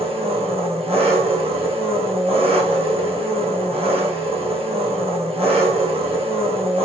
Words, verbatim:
(no speech)